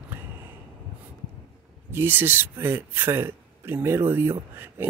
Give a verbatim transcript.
Jesus fue, fue, primero dio en